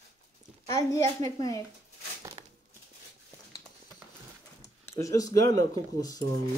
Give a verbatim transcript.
Also das schmeckt mir nicht. Ich esse gerne Kokosnuss.